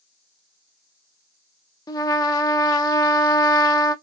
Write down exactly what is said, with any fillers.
(no speech)